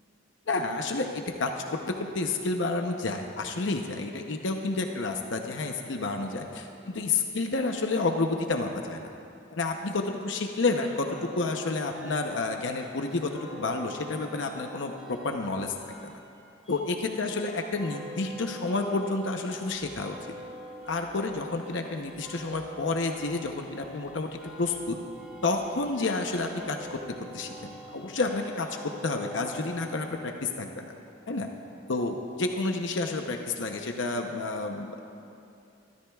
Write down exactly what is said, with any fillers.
না, আসলে এটা কাজ করতে, করতে স্কিল বাড়ানো যায়। আসলেই যায়। এটা এটাও কিন্তু একটা রাস্তা যে হ্যাঁ, স্কিল বাড়ানো যায়। কিন্তু স্কিলটার আসলে অগ্রগতিটা মাপা যায় না। মানে আপনি কতটুকু শিখলেন আর কতটুকু আসলে আপনার আ জ্ঞানের পরিধি কতটুকু বাড়লো সেটার ব্যাপারে আপনার কোনো প্রপার নলেজ থাকবে না। তো এক্ষেত্রে আসলে একটা নির্দিষ্ট সময় পর্যন্ত আসলে শুধু শেখা উচিত। তারপরে যখন কিনা একটা নির্দিষ্ট সময় পরে যেয়ে যখন কিনা আপনি মোটামুটি একটু প্রস্তুত, তখন যেয়ে আসলে আপনি কাজ করতে, করতে শিখেন। অবশ্যই আপনাকে কাজ করতে হবে। কাজ যদি না করেন আপনার প্র্যাকটিস থাকবে না। তাই না? তো যেকোনো জিনিসই আসলে প্র্যাকটিস লাগে। সেটা আ